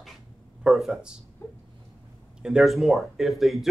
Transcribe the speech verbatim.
per offense. And there's more. If they do